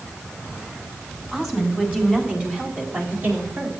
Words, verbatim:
Osmond would do nothing to help it by getting hurt.